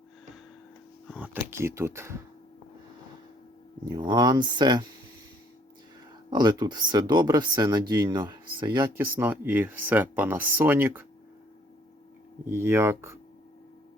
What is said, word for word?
Отакі тут нюанси. Але тут все добре, все надійно, все якісно і все Panasonic, як